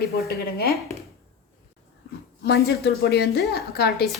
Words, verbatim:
போட்டுக்கிடுங்க. மஞ்சள் தூள் பொடி வந்து கால் டீஸ்பூன்